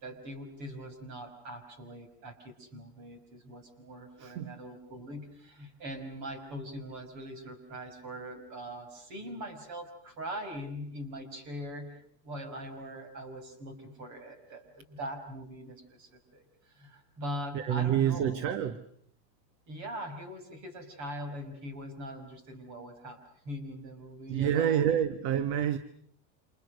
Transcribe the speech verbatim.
that they, this was not actually a kids movie. This was more for an adult public, and my cousin was really surprised for uh, seeing myself crying in my chair while I were I was looking for it, that, that movie in specific. But I And don't he's a know. child. Yeah, he was he's a child and he was not understanding what was happening in the movie, you Yeah, know. yeah, I imagine.